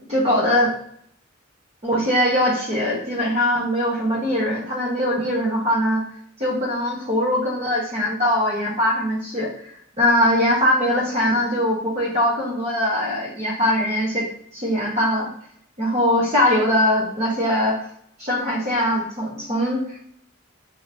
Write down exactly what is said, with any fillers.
就搞得某些药企基本上没有什么利润，他们没有利润的话呢，就不能投入更多的钱到研发上面去。那研发没了钱呢，就不会招更多的研发人员去去研发了。然后下游的那些生产线啊，从从